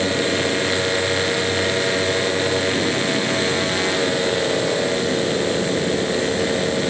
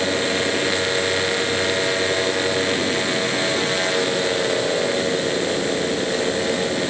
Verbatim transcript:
(no speech)